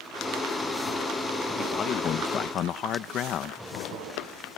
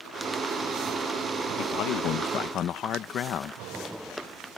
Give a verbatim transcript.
The body won't strike on the hard ground.